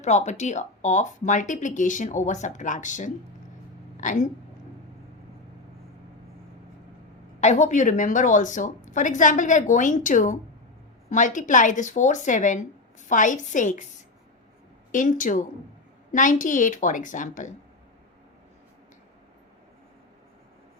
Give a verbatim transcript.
property of multiplication over subtraction. And I hope you remember also. For example, we are going to multiply this four seven five six into ninety-eight, for example.